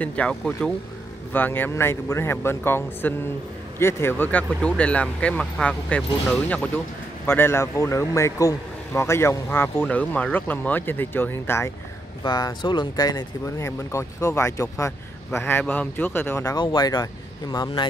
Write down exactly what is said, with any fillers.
Xin chào cô chú, và ngày hôm nay thì bữa hàng bên con xin giới thiệu với các cô chú đây làm cái mặt hoa của cây vũ nữ nha cô chú. Và đây là vũ nữ mê cung, một cái dòng hoa vũ nữ mà rất là mới trên thị trường hiện tại. Và số lượng cây này thì bên hàng bên con chỉ có vài chục thôi, và hai ba hôm trước thì con đã có quay rồi, nhưng mà hôm nay